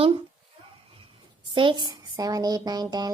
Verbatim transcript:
six, seven, eight, nine, ten